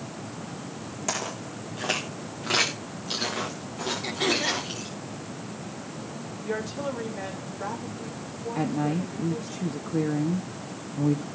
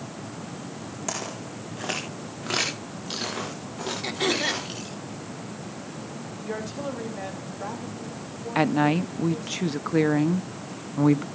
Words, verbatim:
At night, we choose a clearing, and we